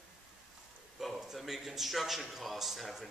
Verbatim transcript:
Both. I mean, construction costs have